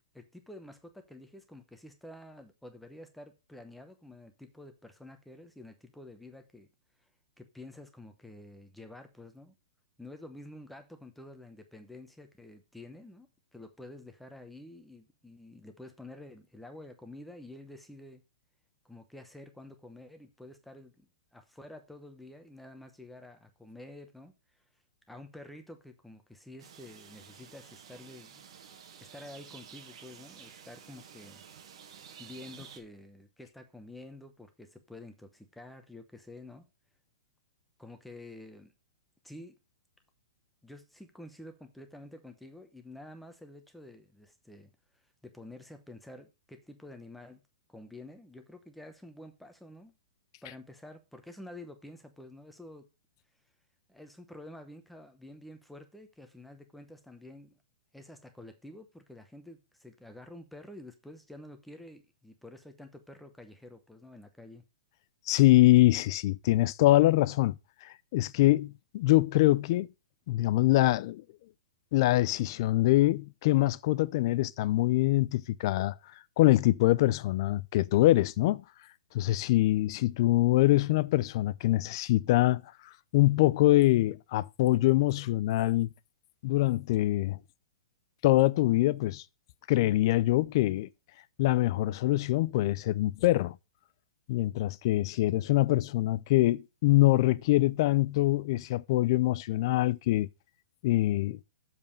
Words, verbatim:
el tipo de mascota que eliges como que sí está o debería estar planeado como en el tipo de persona que eres y en el tipo de vida que, que piensas como que llevar, pues, ¿no? No es lo mismo un gato con toda la independencia que tiene, ¿no? Que lo puedes dejar ahí y, y le puedes poner el, el agua y la comida y él decide como qué hacer, cuándo comer y puede estar afuera todo el día y nada más llegar a, a comer, ¿no? A un perrito que como que sí este, necesitas estarle, estar ahí contigo, pues, ¿no? Estar como que viendo que, que está comiendo porque se puede intoxicar, yo qué sé, ¿no? Como que sí, yo sí coincido completamente contigo y nada más el hecho de, de, este, de ponerse a pensar qué tipo de animal conviene, yo creo que ya es un buen paso, ¿no? Para empezar, porque eso nadie lo piensa, pues, ¿no? Eso es un problema bien, ca- bien, bien fuerte que al final de cuentas también es hasta colectivo porque la gente se agarra un perro y después ya no lo quiere y por eso hay tanto perro callejero, pues, ¿no? En la calle. Sí, sí, sí, tienes toda la razón. Es que yo creo que, digamos, la, la decisión de qué mascota tener está muy identificada con el tipo de persona que tú eres, ¿no? Entonces, si, si tú eres una persona que necesita un poco de apoyo emocional durante toda tu vida, pues creería yo que la mejor solución puede ser un perro. Mientras que si eres una persona que no requiere tanto ese apoyo emocional, que eh,